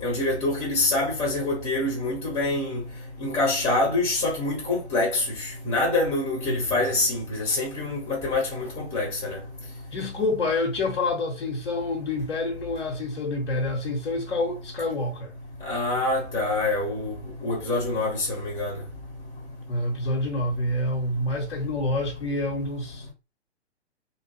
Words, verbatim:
É um diretor que ele sabe fazer roteiros muito bem encaixados, só que muito complexos. Nada no, no que ele faz é simples, é sempre uma temática muito complexa, né? Desculpa, eu tinha falado Ascensão do Império, não é Ascensão do Império, é Ascensão Skywalker. Ah, tá, é o, o episódio nove, se eu não me engano. É o episódio nove, é o mais tecnológico e é um dos